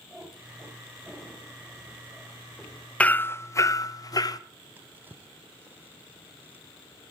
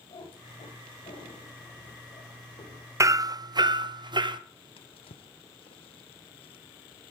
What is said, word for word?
(no speech)